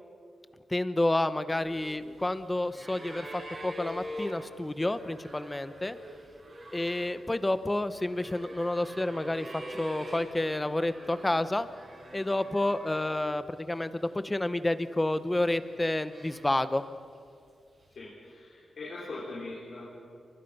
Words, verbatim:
tendo a magari, quando so di aver fatto poco la mattina, studio principalmente, e poi dopo, se invece no- non ho da studiare, magari faccio qualche lavoretto a casa e dopo, eh, praticamente dopo cena, mi dedico due orette di svago. Sì. E ascoltami, ehm